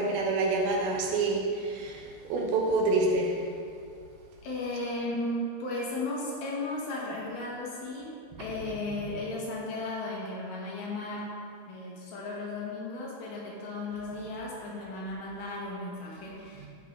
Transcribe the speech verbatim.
He terminado la llamada así, un poco triste. Eh, pues hemos, hemos arreglado, sí. Eh, ellos han quedado en que me van a llamar eh, solo los domingos, pero que todos los días pues, me van a mandar un mensaje